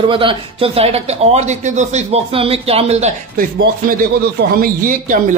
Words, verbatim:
बताना। चलो साइड रखते हैं और देखते हैं दोस्तों इस बॉक्स में हमें क्या मिलता है। तो इस बॉक्स में देखो दोस्तों हमें ये क्या मिला।